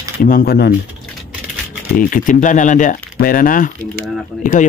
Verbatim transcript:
Imang kanon. Ikitimpla na lang dia. Bayaran na. Timpla na ako. Ikaw